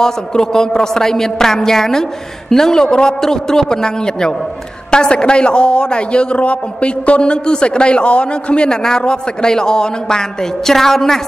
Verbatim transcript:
สมครูกรปรสไลเมียนปรามยานึงนั่งโลกรอบตรุตรุปนังหยัดโยมแต่สักได้ละอได้เยอะรอบอมปีกลนั่งคือสักได้ละอนั่งขมิ้นหน้ารอบสักได้ละอนั่งบานแต่เจ้านะ